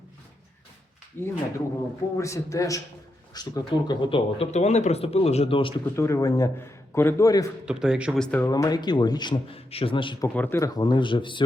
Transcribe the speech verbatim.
І на другому поверсі теж штукатурка готова. Тобто вони приступили вже до штукатурювання коридорів. Тобто, якщо виставили маяки, логічно, що значить по квартирах вони вже все